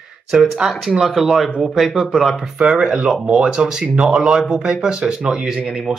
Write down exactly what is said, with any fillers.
So it's acting like a live wallpaper, but I prefer it a lot more. It's obviously not a live wallpaper, so it's not using any more